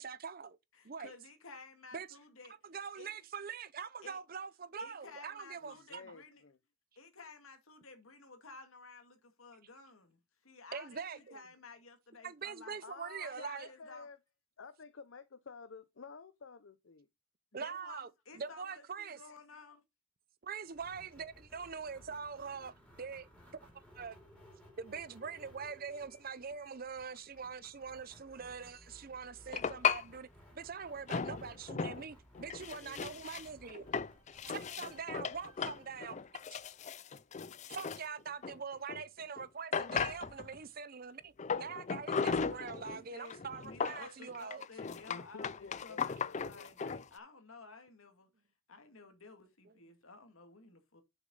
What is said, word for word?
I called. What? Because it came out bitch, through that. I'm going to go it, lick for lick. I'm going to go blow for blow. I don't give a fuck. Brittany, it came out too that Brittany was calling around looking for a gun. See, all exactly. That shit came out yesterday. Like, bitch, so like, bitch, for real. Like, like I think Kameka told us. No, I told us it. No, the boy Chris. Chris waved at Nunu and told her that uh, the bitch Brittany waved at him to like, give him a gun. She want, she want to shoot at us. She want to send somebody to do it. Bitch, I ain't worried about nobody shooting at me. Bitch, you want to know who my nigga is. Take something down, walk something down. Fuck y'all thought they was. Why they send a request to D M to me? He sending them to me. Now I got his Instagram login. I'm starting replying to you all. I don't know. I ain't never, I ain't never dealt with C P S. I don't know when the fuck.